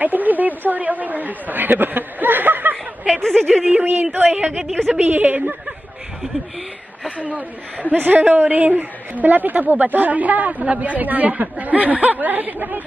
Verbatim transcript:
I thank you, babe. Sorry, okay na. Kahit sa Judy yung hinto eh. Agad di ko sabihin. Masunurin. Masunurin. Malapit na po ba ito? Yeah. Malapit na. Malapit na.